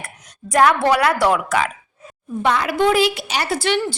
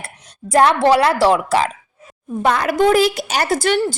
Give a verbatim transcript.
যা বলা দরকার। বার্বরিক একজন